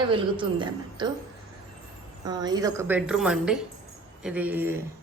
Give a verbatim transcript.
వెలుగుతుంది అన్నట్టు. ఇది ఒక బెడ్రూమ్ అండి. ఇది